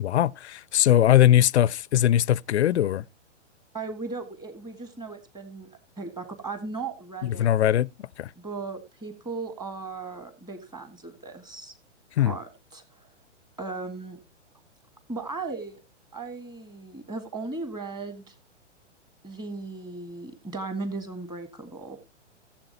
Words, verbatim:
Wow. So are the new stuff, is the new stuff good or I we don't it, we just know it's been picked back up. I've not read you've not it, read it? Okay. but people are big fans of this Hmm. part. Um, but I I have only read the Diamond is Unbreakable.